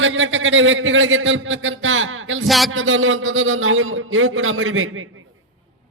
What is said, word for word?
ಕಟ್ಟ ಕಡೆ ವ್ಯಕ್ತಿಗಳಿಗೆ ತಲುಪತಕ್ಕಂತ ಕೆಲಸ ಆಗ್ತದೆ ಅನ್ನುವಂಥದ್ದು ನಾವು ನೀವು ಕೂಡ ಮರಿಬೇಕು.